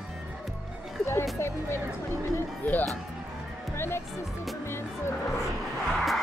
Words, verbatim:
Did I say we waited twenty minutes? Yeah. Right next to Superman, so it was